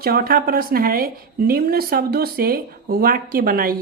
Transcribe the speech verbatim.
चौथा प्रश्न है, निम्न शब्दों से वाक्य बनाइए।